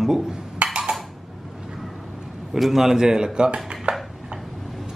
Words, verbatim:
ഒരു നാലഞ്ച് ഏലക്ക,